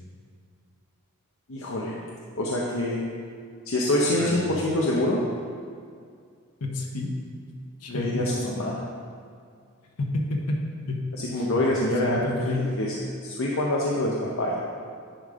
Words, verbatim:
Híjole, o sea que si estoy cien cien por ciento seguro, le diría a su mamá. Así como que, oiga, señora, Siento que fíjate que su hijo anda haciendo despapalle.